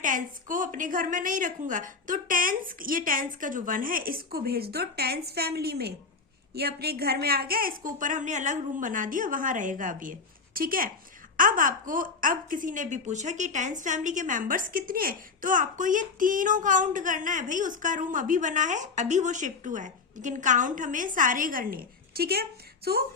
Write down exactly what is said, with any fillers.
Tense को अपने घर में नहीं रखूंगा, तो टेंस, ये टेंस का जो वन है इसको भेज दो टेंस फैमिली में। ये अपने घर में आ गया, इसको ऊपर हमने अलग रूम बना दिया, वहां रहेगा अब ये, ठीक है। अब आपको, अब किसी ने भी पूछा कि टेंस फैमिली के मेंबर्स कितने हैं, तो आपको ये तीनों काउंट करना है। भाई उसका रूम अभी बना है, अभी वो शिफ्ट हुआ है, लेकिन काउंट हमें सारे करने हैं, ठीक है। सो